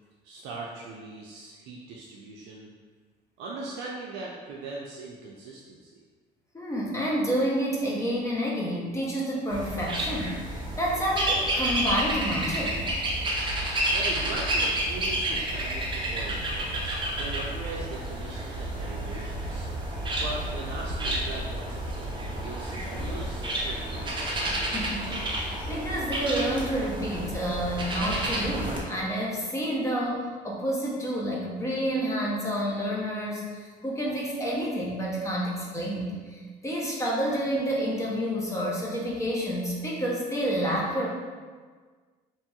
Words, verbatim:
starch release, heat distribution. Understanding that prevents inconsistency. Hmm, and doing it again and again teaches the perfection. That's how combined magic. Well, exactly. Leadership technique before the memories the traditions and variations. But when asked to example, is really such Because they learn to repeat, uh, not to lose. And I've seen the opposite too, like brilliant hands-on learners who can fix anything but can't explain it. They struggle during the interviews or certifications because they lack